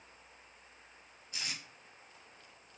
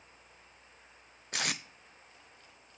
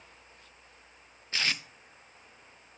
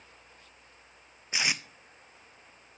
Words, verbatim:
(no speech)